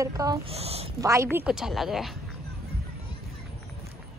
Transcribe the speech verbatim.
का वाइब भी कुछ अलग है।